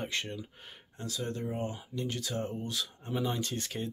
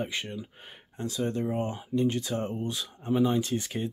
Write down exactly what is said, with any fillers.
collection, and so there are Ninja Turtles. I'm a nineties kid,